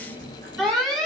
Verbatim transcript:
(no speech)